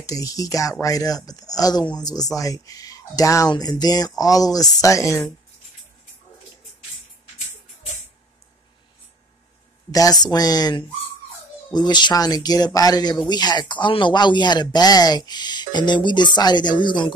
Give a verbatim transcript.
that he got right up, but the other ones was like down. And then all of a sudden, that's when we was trying to get up out of there, but we had, I don't know why we had a bag, and then we decided that we was going to go